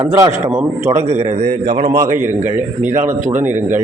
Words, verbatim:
சந்திராஷ்டமம் தொடங்குகிறது. கவனமாக இருங்கள், நிதானத்துடன் இருங்கள்.